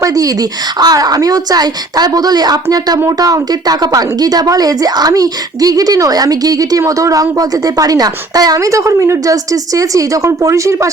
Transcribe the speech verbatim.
দিয়ে দিই, আর আমিও চাই তার বদলে আপনি একটা মোটা অঙ্কের টাকা পান। গীতা বলে যে আমি গিরগিটি নই, আমি গিরগিটির মতো রং বদলাতে পারি না। তাই আমি তখন মিনিট জাস্টিস চেয়েছি। যখন পরিশির পাশে